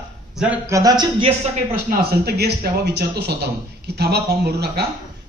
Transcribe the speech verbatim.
जर कदाचित गेस्टचा काही प्रश्न असेल तर गेस्ट तेव्हा विचारतो स्वतःहून की थांबा फॉर्म भरू नका,